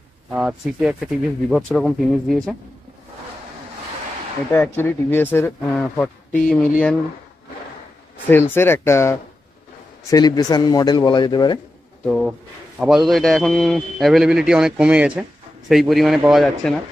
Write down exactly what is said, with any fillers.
আর সিটে একটা টিভিএস বিভৎস রকম ফিনিশ দিয়েছে। এটা অ্যাকচুয়ালি টিভিএস এর ফর্টি মিলিয়ন সেলসের একটা সেলিব্রেশন মডেল বলা যেতে পারে। তো আপাতত এটা এখন অ্যাভেলেবিলিটি অনেক কমে গেছে, সেই পরিমাণে পাওয়া যাচ্ছে না।